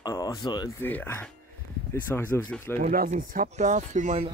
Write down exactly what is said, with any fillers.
Oh, so, Digga. Ist doch so viel Leute. Und da ist ein Sub da für meinen